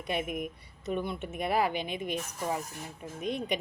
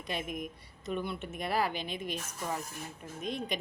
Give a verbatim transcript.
అది తుడుము ఉంటుంది కదా అవి అనేది వేసుకోవాల్సి ఉంటుంది. ఇంకా